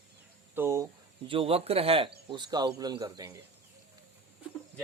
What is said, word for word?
तो जो वक्र है उसका अवकलन कर देंगे।